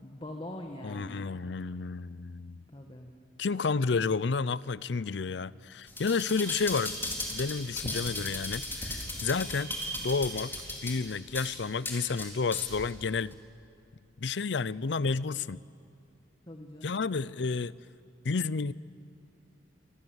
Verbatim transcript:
Balon yani. Hmm. Tabii. Kim kandırıyor acaba? Bunların aklına kim giriyor ya? Ya da şöyle bir şey var. Benim düşünceme göre yani. Zaten doğmak, büyümek, yaşlanmak insanın doğasında olan genel bir şey yani. Buna mecbursun. Tabii Ya canım. abi e, yüz milyon